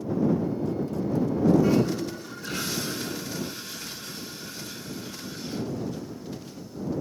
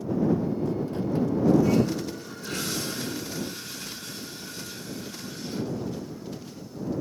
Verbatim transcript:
(no speech)